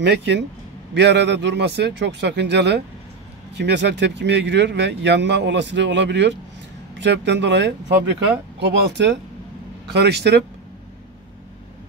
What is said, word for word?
Mekin bir arada durması çok sakıncalı. Kimyasal tepkimeye giriyor ve yanma olasılığı olabiliyor. Bu sebepten dolayı fabrika kobaltı karıştırıp